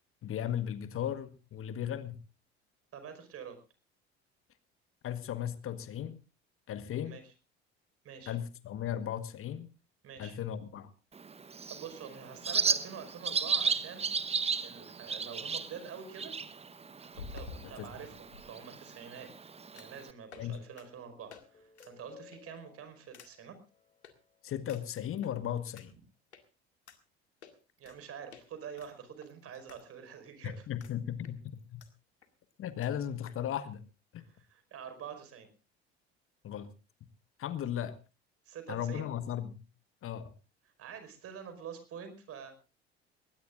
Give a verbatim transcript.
بيعمل بالجيتار واللي بيغني. طب هات اختيارات. ألف وتسعمية ستة وتسعين، ألفين، ماشي. ماشي. ألف وتسعمية أربعة وتسعين، ماشي. ألفين وأربعة. طب بص، هو مش هستبعد ألفين و2004 عشان ال... لو هم جداد قوي كده كنت كنت هبقى عارفهم، فهم التسعينات يعني لازم ما يبقوش ماشي. ألفين و2004. فانت قلت في كام وكام في التسعينات؟ ستة وتسعين و94. يعني مش عارف، خد اي واحده، خد اللي انت عايزها اعتبرها دي كده. لا لازم تختار واحدة. يعني أربعة وتسعين. غلط. الحمد لله. ربنا ما ستة وتسعين. صرنا. اه. عادي ستيل انا بلس بوينت ف